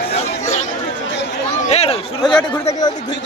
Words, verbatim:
ঘুরতে